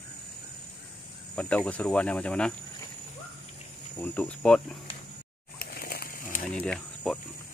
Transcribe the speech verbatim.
Pantau keseruannya macam mana untuk spot. Nah, ini dia spot.